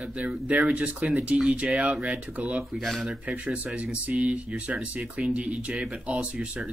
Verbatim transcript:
There, there we just cleaned the D E J out. Red took a look. We got another picture. So as you can see, you're starting to see a clean D E J, but also you're starting to